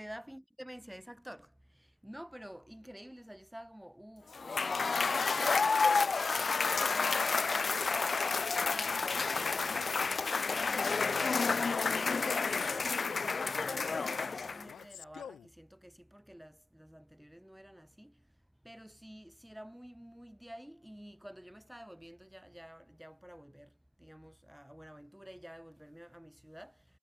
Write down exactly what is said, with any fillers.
pueda fingir demencia, es actor. No, pero increíble, o sea, yo estaba como, uff. Y siento que sí, porque las, las anteriores no eran así, pero sí, sí era muy, muy de ahí. Y cuando yo me estaba devolviendo ya, ya, ya para volver, digamos, a Buenaventura y ya devolverme a, a mi ciudad,